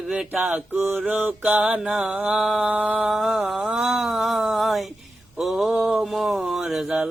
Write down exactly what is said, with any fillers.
ঠাকুর Kanai ও মোর